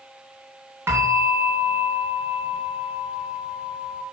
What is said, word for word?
(no speech)